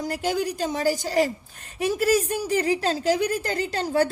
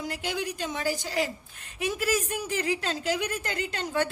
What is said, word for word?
તમને કેવી રીતે મળે છે એમ. ઇન્ક્રીઝિંગ ધી રિટર્ન, કેવી રીતે રિટર્ન વધે